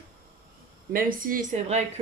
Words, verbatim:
Même si c'est vrai